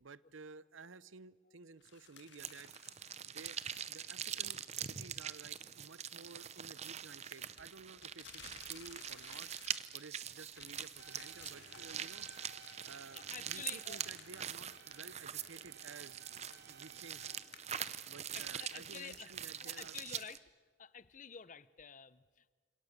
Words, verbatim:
But uh, I have seen things in social media that they the African cities are like much more in the decline phase. I don't know if it's true or not, or it's just a media propaganda. But uh, you know, uh, we Actually, think that they are not well educated as we think. But uh, as you actually, mentioned that they are. actually, you're right. Uh, actually, you're right. Um